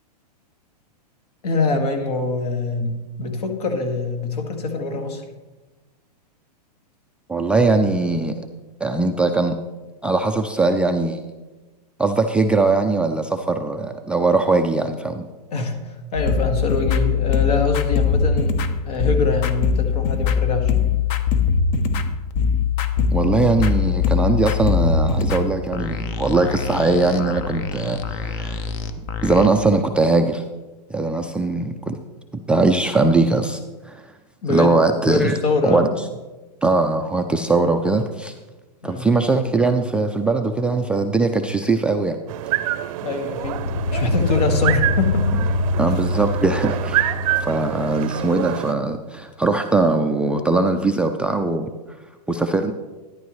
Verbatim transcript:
يا ميمو، آه، بتفكر آه، بتفكر تسافر بره مصر؟ والله يعني يعني انت كان على حسب السؤال يعني قصدك هجرة يعني ولا سفر لو اروح واجي يعني فاهم. ايوه، فعلا سؤال وجيه. آه، لا، قصدي عامة. آه، هجرة يعني ان انت تروح عادي ما ترجعش. والله يعني كان عندي اصلا انا عايز اقول لك يعني والله قصة حقيقية يعني ان انا كنت زمان اصلا انا كنت هاجر. يعني انا اصلا كنت كنت عايش في امريكا اصلا اللي هو بجد؟ وقت وقت الثورة. وقت اه وقت الثورة وكده. كان في مم. مشاكل يعني في, في البلد وكده يعني فالدنيا كانتش سيف قوي يعني. ايوه، اكيد مش محتاج تقول على الثورة. اه بالظبط فا اسمه ايه ده فروحنا وطلعنا الفيزا وبتاع و... وسافرنا.